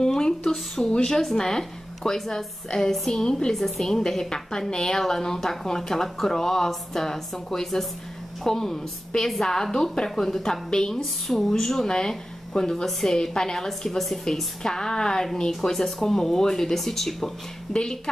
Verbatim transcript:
muito sujas, né? Coisas é, simples, assim, de repente a panela não tá com aquela crosta, são coisas comuns. Pesado pra quando tá bem sujo, né? Quando você, panelas que você fez carne, coisas com molho, desse tipo. Delicado